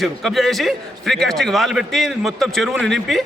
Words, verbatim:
కబ్జా చేసి free casting wall పెట్టి మొత్తం చెరువుని నింపి